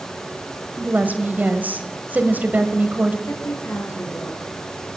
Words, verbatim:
"Bless me, yes," said Mister Bethany Cord.